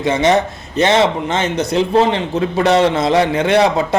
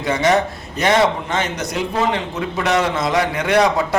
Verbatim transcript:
இருக்காங்க. ஏன் அப்படின்னா இந்த செல்போன் எண் குறிப்பிடாதனால நிறையா பட்டா